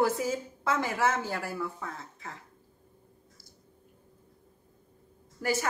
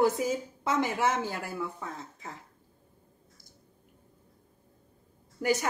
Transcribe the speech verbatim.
ดูซิป้าเมร่ามีอะไรมาฝากค่ะในเช้า